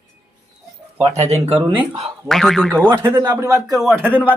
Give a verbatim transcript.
ઓઠે જઈને કરું ને ઓઠે જઈને કરું ઓઠે જઈને આપણી વાત કરું ઓઠે જઈને વાત